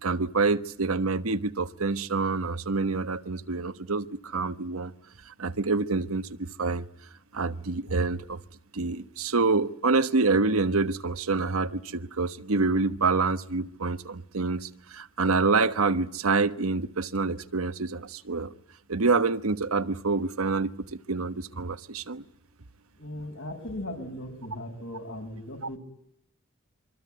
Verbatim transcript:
can be quite there can might be a bit of tension and so many other things going on. So just be calm, be warm. And I think everything is going to be fine at the end of the day. So honestly, I really enjoyed this conversation I had with you because you give a really balanced viewpoint on things, and I like how you tied in the personal experiences as well. Uh, Do you have anything to add before we finally put a pin on this conversation? Mm, I actually have a lot to add, but um, we just need